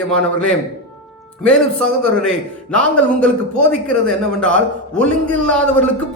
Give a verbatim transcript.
மாணவர்களே, மேலும் சகோதரரே, நாங்கள் உங்களுக்கு போதிக்கிறது என்னவென்றால், ஒழுங்கில்லாதவர்களுக்கு